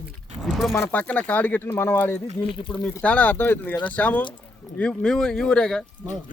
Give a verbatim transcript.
ఇప్పుడు మన పక్కన కాడిగట్టును మనం వాడేది. దీనికి ఇప్పుడు మీకు తేడా అర్థమవుతుంది కదా శ్యాము, ఈ ఊరేగా